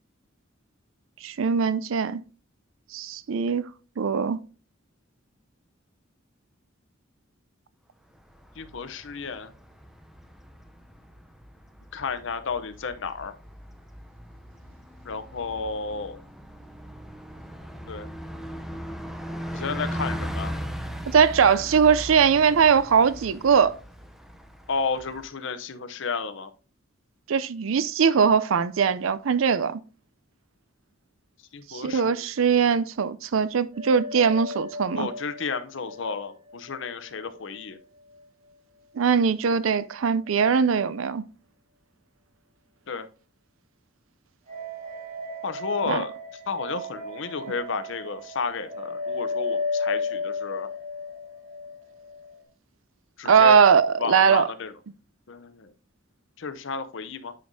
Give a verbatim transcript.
石门镇西河西河试验，看一下到底在哪儿。然后，对，你现在在看什么？我在找西河试验，因为它有好几个。哦，这不是出现西河试验了吗？这是于西河和房建，你要看这个。西河试验手册，这不就是 D M 手册吗？哦，这是 D M 手册了，不是那个谁的回忆。那你就得看别人的有没有。对。话说，嗯、他好像很容易就可以把这个发给他。如果说我们采取的是，呃，来了。这种，对对对，这是他的回忆吗？